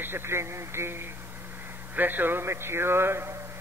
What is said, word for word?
discipline thee, vessel matured,